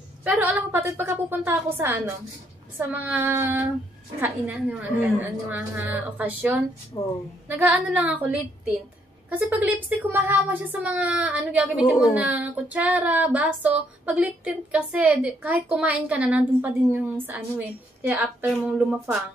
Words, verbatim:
Pero alam mo, Patid, pagka pupunta ako sa ano, sa mga kainan, yung mga, mm. yung mga okasyon, oh. nag-aano lang ako, lip tint. Kasi pag lipstick, kumahawa siya sa mga, ano, gagamitin mo na kutsara, baso. Pag lip tint kasi, kahit kumain ka na, nandun pa din yung sa ano eh. Kaya after mong lumafang,